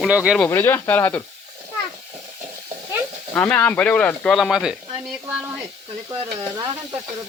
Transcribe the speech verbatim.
ઓલો ગેરબો ભરે જો તારા હાથુર અમે આમ ભરે ઓલા ટોલા માથે અને એક વાનો હે કલે કોર રાખન પર